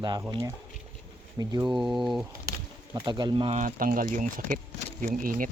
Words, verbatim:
dahon niya. Medyo matagal matanggal yung sakit, yung init.